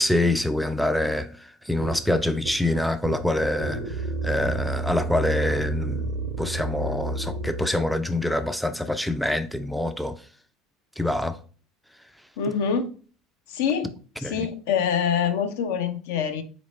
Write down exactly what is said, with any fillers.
sei, se vuoi andare in una spiaggia vicina con la quale, eh, alla quale mh, possiamo, so, che possiamo raggiungere abbastanza facilmente in moto. Ti va? Mhm. Sì, Ok. sì, eh, molto volentieri.